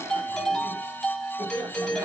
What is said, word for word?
(no speech)